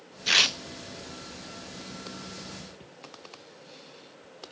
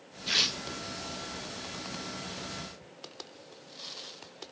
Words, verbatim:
(no speech)